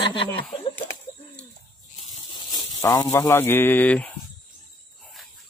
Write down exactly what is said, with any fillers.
Tambah lagi.